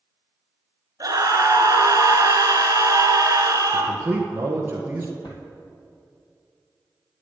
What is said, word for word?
The complete knowledge of these